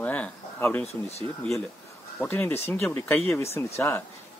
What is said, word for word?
அப்படின்னு சொன்னிச்சு முயல். உடனே இந்த சிங்கம் அப்படி கையை விசுந்துச்சா,